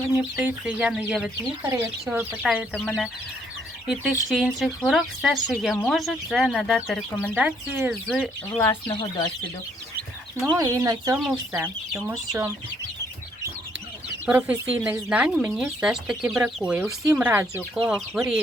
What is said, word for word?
Сьогодні птиці я не є ветлікар. Якщо ви питаєте мене і тих чи інших хвороб, все, що я можу, це надати рекомендації з власного досвіду. Ну і на цьому все. Тому що професійних знань мені все ж таки бракує. Усім раджу, кого хворіє